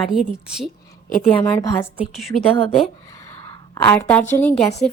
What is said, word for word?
বাড়িয়ে দিচ্ছি, এতে আমার ভাজতে একটু সুবিধা হবে। আর তার জন্য গ্যাসে